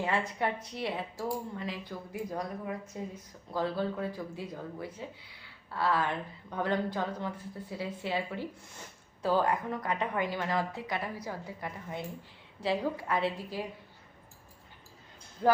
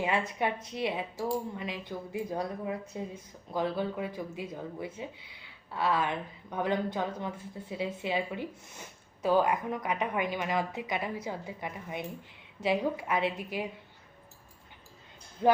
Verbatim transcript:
পেঁয়াজ কাটছি, এত মানে চোখ দিয়ে জল গড়াচ্ছে, গল গল করে চোখ দিয়ে জল বইছে। আর ভাবলাম চলো তোমাদের সাথে সেটাই শেয়ার করি। তো এখনও কাটা হয়নি, মানে অর্ধেক কাটা হয়েছে অর্ধেক কাটা হয়নি। যাই হোক, আর এদিকে